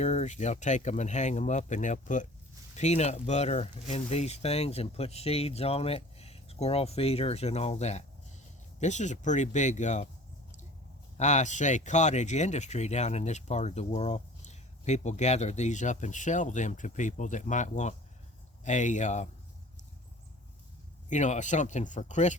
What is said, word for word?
They'll take them and hang them up, and they'll put peanut butter in these things and put seeds on it, squirrel feeders and all that. This is a pretty big, uh, I say, cottage industry down in this part of the world. People gather these up and sell them to people that might want a, uh, you know, something for Christmas.